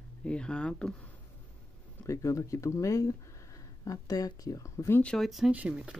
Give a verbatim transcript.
errado, pegando aqui do meio até aqui, ó, vinte e oito centímetros.